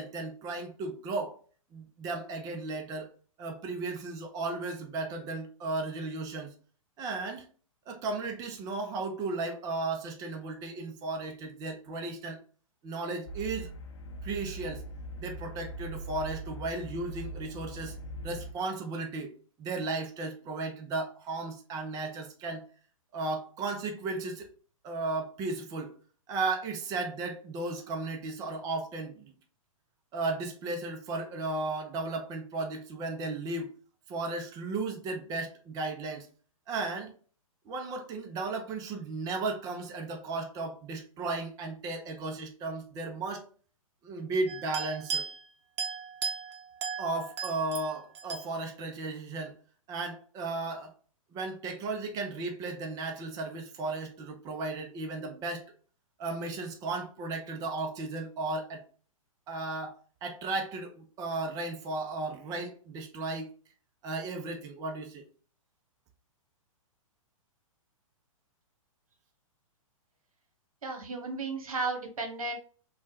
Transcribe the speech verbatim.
then trying to grow them again later. Uh, prevention is always better than uh, resolutions, and uh, communities know how to live uh, sustainability in forest. Their traditional knowledge is precious. They protected forest while using resources responsibility. Their lifestyles provide the harms and natures can uh, consequences uh, peaceful. Uh, it's said that those communities are often uh, displaced for uh, development projects when they leave forests lose their best guidelines. And one more thing, development should never comes at the cost of destroying entire ecosystems. There must mm, be balance of uh, uh, forestation, and uh, when technology can replace the natural service forest to provided, even the best uh, machines can't protect the oxygen or at, uh, attracted uh, rain for uh, rain destroy uh, everything. What do you say? Yeah, human beings have depended